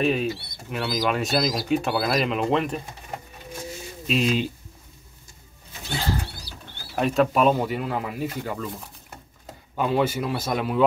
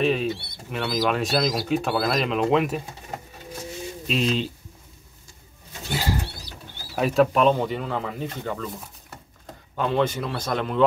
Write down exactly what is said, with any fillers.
Ahí, ahí. Mira mi valenciano y conquista para que nadie me lo cuente. Y ahí está el palomo, tiene una magnífica pluma. Vamos a ver si no me sale muy bajo.